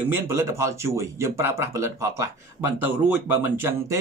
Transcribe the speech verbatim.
miềnผลิตภัณฑ์ช่วยยังปราบปราบผลิตภัณฑ์กลายบรรเทารุ่ยบางมันจังเต